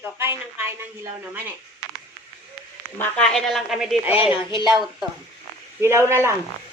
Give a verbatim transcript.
So, kain ng kain ng hilaw naman eh. Makain na lang kami dito. Ayan o, eh. Hilaw to. Hilaw na lang.